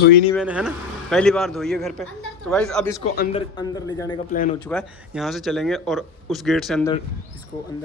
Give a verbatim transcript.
धोई नहीं मैंने, है ना, पहली बार धोई है घर पे। तो गाइस अब इसको अंदर अंदर ले जाने का प्लान हो चुका है। यहाँ से चलेंगे और उस गेट से अंदर इसको अंदर